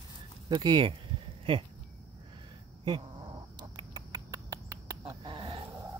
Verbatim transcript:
Looky here. Here. Here.